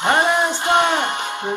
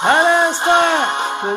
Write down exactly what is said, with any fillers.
Alaska.